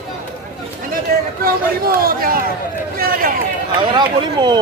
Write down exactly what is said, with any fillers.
Agarra Polimo.